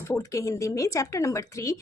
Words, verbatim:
fourth के हिंदी में chapter number three